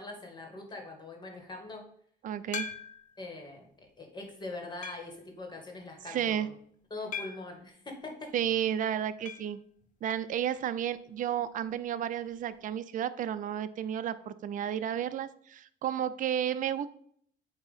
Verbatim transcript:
en la ruta cuando voy manejando. Ok. Eh, Ex de verdad y ese tipo de canciones las canto Sí, todo pulmón. sí, la verdad que sí. Dan- ellas también, yo han venido varias veces aquí a mi ciudad, pero no he tenido la oportunidad de ir a verlas. Como que me gusta